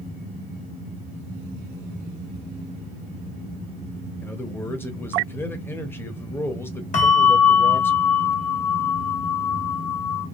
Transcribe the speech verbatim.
In other words, it was the kinetic energy of the rolls that crumbled up the rocks